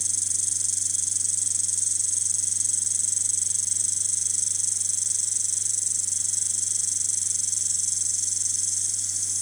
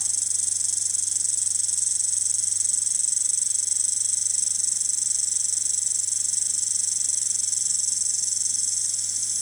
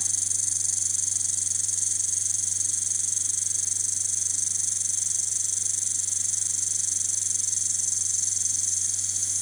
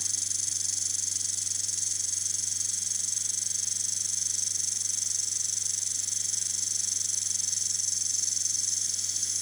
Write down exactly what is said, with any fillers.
(no speech)